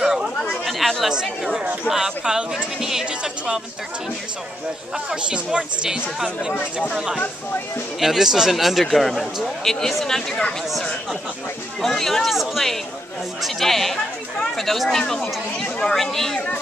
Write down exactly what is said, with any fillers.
girl, an adolescent girl, uh, probably between the ages of twelve and thirteen years old. Of course, she's worn stays probably most of her life. Now and this is an undergarment. It is an undergarment, sir. Only on display today for those people who, do, who are in need.